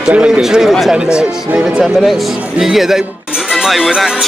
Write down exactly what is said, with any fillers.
Should we leave, should leave it ten minutes? Leave it ten minutes? Yeah, they. And they would actually.